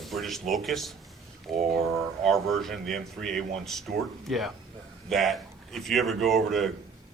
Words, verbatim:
British Locust or our version, the M three A one Stewart. Yeah. That if you ever go over to